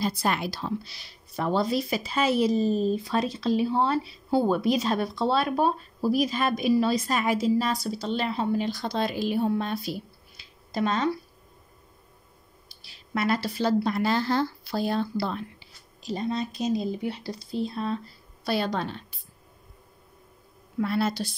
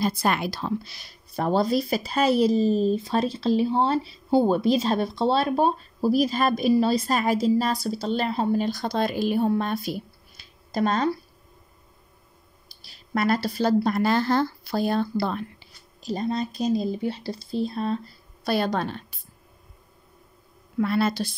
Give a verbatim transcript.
هتساعدهم. فوظيفة هاي الفريق اللي هون هو بيذهب بقواربه وبيذهب إنه يساعد الناس وبيطلعهم من الخطر اللي هم فيه. تمام؟ معناته flood معناها فيضان، الأماكن اللي بيحدث فيها فيضانات. معناته